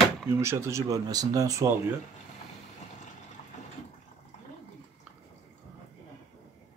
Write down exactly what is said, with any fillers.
yumuşatıcı bölmesinden su alıyor.